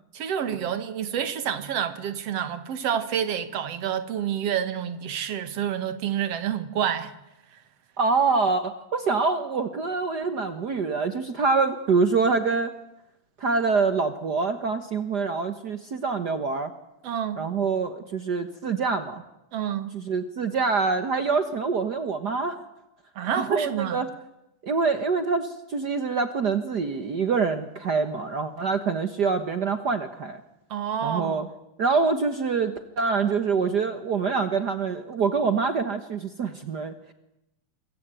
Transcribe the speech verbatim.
其实就是旅游，你你随时想去哪儿不就去哪儿吗？不需要非得搞一个度蜜月的那种仪式，所有人都盯着，感觉很怪。哦，我想要我哥，我也蛮无语的，就是他，比如说他跟他的老婆刚新婚，然后去西藏那边玩儿，嗯然后就是自驾嘛，嗯就是自驾，他还邀请了我跟我妈，然啊，为后什么？那个，因为因为他是就是意思是他不能自己一个人开嘛，然后他可能需要别人跟他换着开，然哦后然后就是当然就是我觉得我们俩跟他们，我跟我妈跟他去是算什么